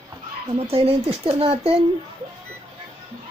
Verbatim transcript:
Namatay na yung tester natin.